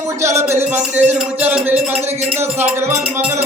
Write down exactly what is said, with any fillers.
ముత్యాల పెళ్లి పందిరి ముత్యాల పెళ్లి పందిరి కింద సాగరవాన్ మంగళ